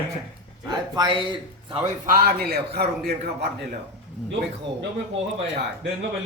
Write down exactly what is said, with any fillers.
สายไฟเสาไฟฟ้านี่แหละเข้าโรงเรียนเข้าวัดนี่แหละยกไม่โคยกไม่โคเข้าไปเดินเข้าไป